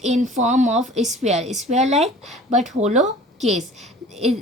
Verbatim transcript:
in form of sphere, sphere like but hollow case.